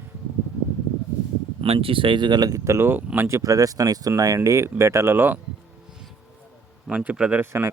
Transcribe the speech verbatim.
మంచి సైజు గల గిత్తలు మంచి ప్రదర్శన ఇస్తున్నాయండి బేటాలలో. మంచి ప్రదర్శన